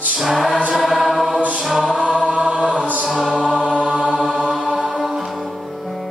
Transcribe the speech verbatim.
찾아오셔서